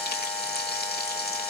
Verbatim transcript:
(no speech)